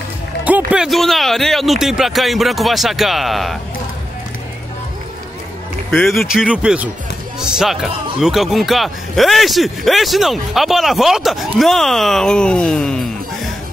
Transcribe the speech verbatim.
Com o Pedro na areia, não tem pra cá em branco, vai sacar. Pedro tira o peso. Saca. Luca com K. Esse! Esse não! A bola volta! Não!